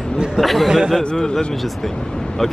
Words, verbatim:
let, let, let, let me just think. Okay.